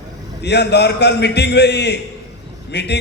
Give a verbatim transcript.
तियां दरकाल मीटिंग हुई मीटिंग